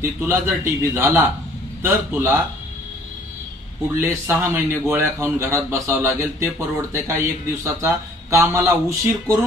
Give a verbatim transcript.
की तुला जर टीबी झाला तर तुला पुढले सहा महिने गोळ्या खाऊन घरात बसावं लागेल, ते परवडते का? एक दिवसाचा कामाला उशीर करून